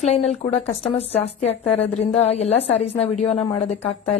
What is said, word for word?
Offline ಅಲ್ಲಿ ಕೂಡ customers ಜಾಸ್ತಿ ಆಗ್ತಾ ಇರೋದ್ರಿಂದ ಎಲ್ಲಾ ಸ್ಯಾರೀಸ್ ನ ವಿಡಿಯೋನ ಮಾಡೋದಕ್ಕೆ ಆಗ್ತಾ ಇಲ್ಲ.